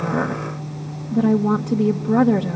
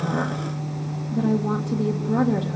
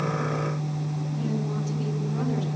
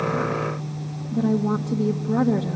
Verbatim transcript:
her, that I want to be a brother to